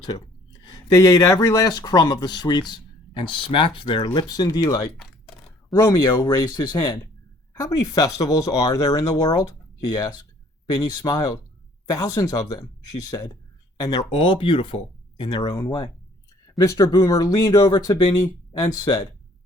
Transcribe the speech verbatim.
too. They ate every last crumb of the sweets and smacked their lips in delight. Romeo raised his hand. "How many festivals are there in the world?" he asked. Binny smiled. "Thousands of them," she said, "and they're all beautiful in their own way." Mister Boomer leaned over to Binny and said,